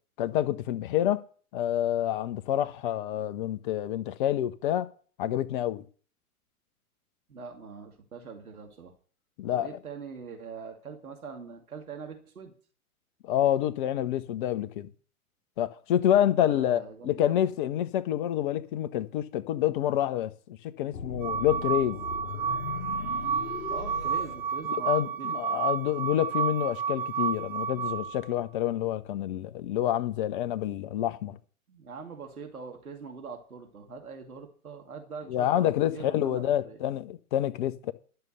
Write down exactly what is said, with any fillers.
كلتها كنت في البحيره، آه عند فرح آه بنت بنت خالي وبتاع، عجبتني قوي. لا ما شفتهاش قبل كده بصراحة. وايه لا. تاني؟ آه، اكلت مثلا اكلت عنب اسود. اه دوت العنب الاسود ده قبل كده. فشفت بقى انت ال- ده اللي جامد كان قوي. نفسي اللي نفسي اكله برضه بقالي كتير ما اكلتوش، كنت دوقته مره واحده بس، مش فاكر كان اسمه اللي هو كريز. اه الكريز الكريز ده أد- خطير. أد- بيقول لك في منه اشكال كتير، انا ما اكلتش غير شكل واحد تقريبا، اللي هو كان ال- اللي هو عامل زي العنب ال- الاحمر. يا عم بسيطة، هو الكريز موجود على التورتة، هات أي تورتة، هات بقى يا شوية عم ده جبنة كريس كتير حلو، وكلها ده بالكريز. التاني التاني كريس ده.